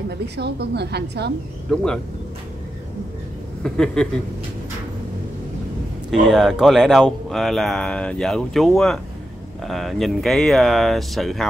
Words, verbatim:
Mà biết số của người hàng xóm. Đúng rồi. Thì uh, có lẽ đâu uh, là vợ của chú á, uh, nhìn cái uh, sự hào